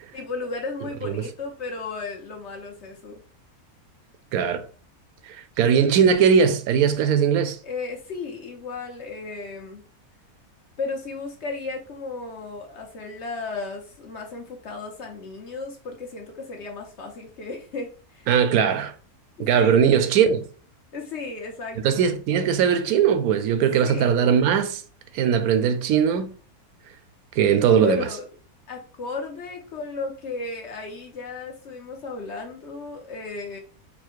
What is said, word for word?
Tipo, el lugar es muy Imagínese. bonito, pero eh, lo malo es eso. Claro. Claro, ¿y en China qué harías? ¿Harías clases de inglés? Eh, sí, igual, em, pero sí buscaría como hacerlas más enfocadas a niños, porque siento que sería más fácil que... Ah, claro. Claro, pero Sí, niños chinos. sí, Entonces exacto. tienes, tienes que saber chino, pues yo creo que vas a Sí, tardar más en aprender chino que en todo lo bueno, demás. acorde con lo que ahí ya estuvimos hablando, eh,